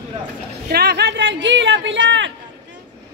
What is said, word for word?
Trabaja tranquila, Pilar.